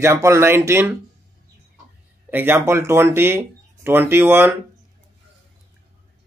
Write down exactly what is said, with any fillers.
Example nineteen, example twenty, twenty-one,